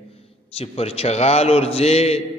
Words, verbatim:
چې پر چغال ورځې